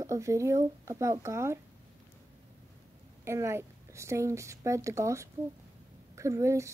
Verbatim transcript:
a video about God and like saying spread the gospel could really